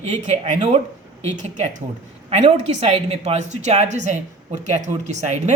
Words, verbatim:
एक है एनोड, एक है कैथोड। एनोड की साइड में पॉजिटिव चार्जेस हैं और कैथोड की साइड में